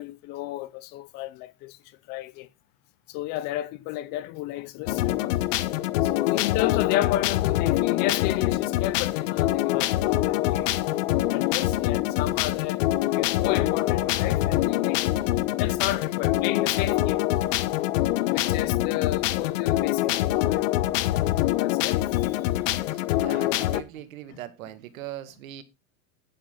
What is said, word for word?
you feel, oh, it was so fun, like this, we should try again. So yeah, there are people like that who likes risk. So in terms of their point of view, they feel yes, they need to scare, but they don't think about it. And risk and some other is more important in life, and we think that's not required. Playing the same game, which is the original basic. That's it. I completely agree with that point because we